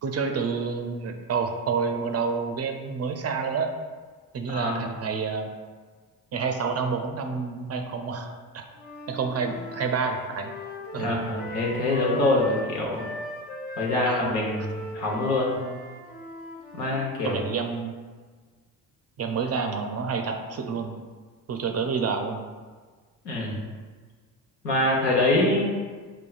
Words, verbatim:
Tôi chơi từ đầu hồi đầu game mới ra luôn á. Hình như là À, thằng ngày ờ, ngày hai mươi sáu tháng một năm hai không hai không hai ba thì phải. Ừ. à, thế thế giống tôi rồi, kiểu thời gian là mình hóng luôn mà kiểu. Công nhận game game mới ra mà nó hay thật sự luôn. Tôi chơi tới bây giờ luôn. Ừ. Mà thời đấy